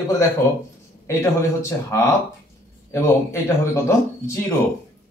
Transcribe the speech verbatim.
এরপর দেখো এটা হবে হচ্ছে হাফ এবং এটা হবে কত জিরো।